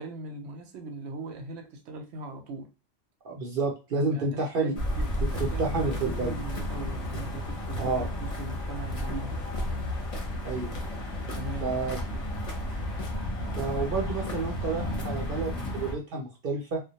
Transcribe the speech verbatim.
العلم المناسب اللي هو يأهلك تشتغل فيها على طول. آه، بالظبط لازم يعني انت تمتحن محتاج تمتحن في محتاج البلد. تمتحن وتدرس اه وتمتحن وتمتحن ايوه ف تمام. ف- وبرضه مثلا لو انت رايح بلد لغتها مختلفة